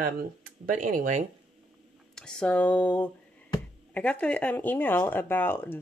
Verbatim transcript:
Um, but anyway, so I got the um, email about